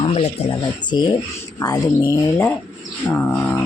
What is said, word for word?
தாம்பலத்தில் வச்சு அது மேலே